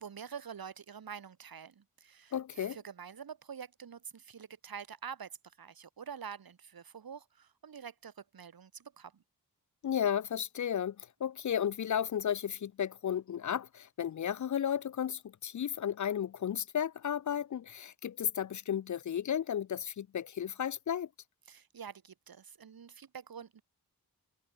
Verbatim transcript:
wo mehrere Leute ihre Meinung teilen. Okay. Für gemeinsame Projekte nutzen viele geteilte Arbeitsbereiche oder laden Entwürfe hoch, um direkte Rückmeldungen zu bekommen. Ja, verstehe. Okay, und wie laufen solche Feedbackrunden ab, wenn mehrere Leute konstruktiv an einem Kunstwerk arbeiten? Gibt es da bestimmte Regeln, damit das Feedback hilfreich bleibt? Ja, die gibt es. In Feedbackrunden